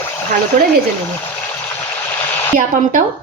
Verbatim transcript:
ভালো করে ভেজে নেব। আপামটাও